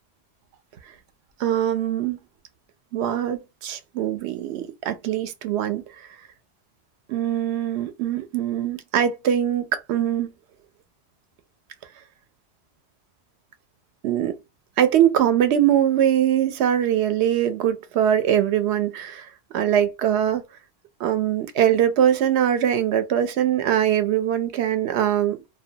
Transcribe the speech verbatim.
Um, watch movie at least one. Mm, mm, mm. I think um, mm, I think comedy movies are really good for everyone. Uh, like uh, um, elder person or a younger person, uh, everyone can. Um,